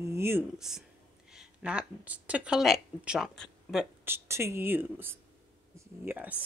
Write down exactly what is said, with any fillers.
use, not to collect junk, but to use. Yes.